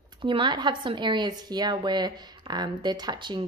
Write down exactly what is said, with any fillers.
You might have some areas here where um, they're touching